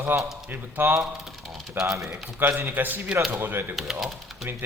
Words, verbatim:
그래서 일부터 어, 그 다음에 구까지니까 십이라 적어줘야 되고요. 프린트